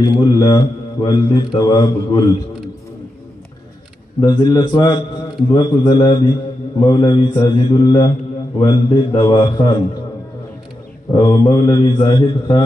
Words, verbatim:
مولا والدي تواب قل دزل الأصوات دوك زلابي مولوي ساجد الله والدي دواخان أو مولوي زاهد خان